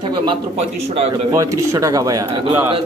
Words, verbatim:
থাকবে মাত্র পঁয়ত্রিশশো টাকা করে। পঁয়ত্রিশশো টাকা ভাইয়া এগুলা